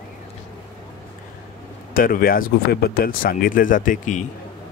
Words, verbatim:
तर व्यास गुफेबद्दल सांगितले जाते की